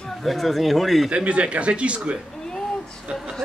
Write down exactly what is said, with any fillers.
Jak se z ní hulí. Ten mi řekl, řetískuje.